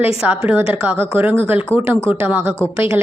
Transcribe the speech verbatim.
சாப்பிடுவதற்காக குரங்குகள் கூட்டம் கூட்டமாக குப்பைகளை